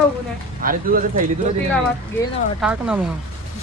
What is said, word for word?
अरे तू आता थैली तुला घे ना, टाक ना मग.